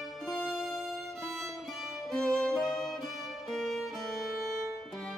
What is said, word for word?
(no speech)